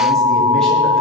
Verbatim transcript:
the admission